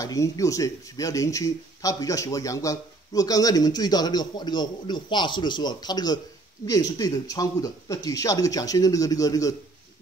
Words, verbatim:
一百零六岁比较年轻，他比较喜欢阳光。如果刚刚你们注意到他那个画那个那个画室的时候，他那个面是对着窗户的，那底下那个蒋先生那个那个那个。